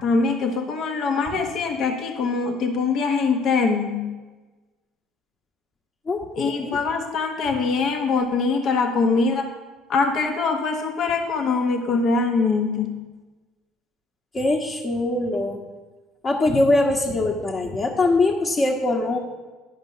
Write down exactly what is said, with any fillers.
también, que fue como lo más reciente aquí, como tipo un viaje interno. Y fue bastante bien, bonito la comida. Ante todo fue súper económico realmente. Qué chulo. Ah, pues yo voy a ver si yo voy para allá también, pues si es económico.